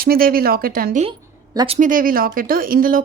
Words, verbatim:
Lakshmidevi locket అండి. Lakshmidevi locket ఇందులో